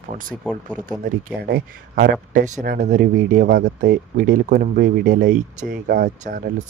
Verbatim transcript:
Response ഇപ്പോൾ പുറത്തു വന്നിരിക്കുകയാണ്. ആ ഒരു അപ്ഡേഷനാണ് ഇന്നൊരു വീഡിയോ ഭാഗത്ത്. വീഡിയോയിൽ മുൻപ് വീഡിയോ ലൈക്ക് ചെയ്യുക, ചാനൽ